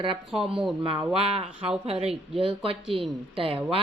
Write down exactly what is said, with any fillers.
รับข้อมูลมาว่าเขาผลิตเยอะก็จริงแต่ว่า